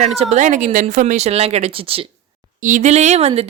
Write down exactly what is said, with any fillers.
நினச்சப்போ தான் எனக்கு இந்த இன்ஃபர்மேஷன்லாம் கிடச்சிச்சு. இதிலேயே வந்துட்டு